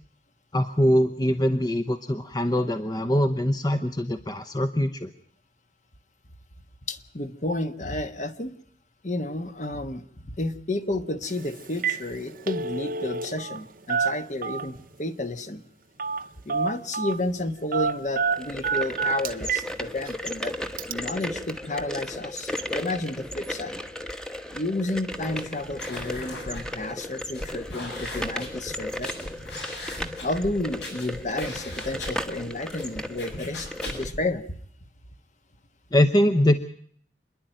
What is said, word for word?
Uh, who will even be able to handle that level of insight into the past or future? Good point. I, I think, you know, um, if people could see the future, it could lead to obsession, anxiety, or even fatalism. We might see events unfolding that we feel powerless to prevent, and that knowledge could paralyze us. But imagine the flip side. Using time travel to learn from past or future to improve humanity's survival. How do you balance the potential for enlightenment with the risk of despair? I think the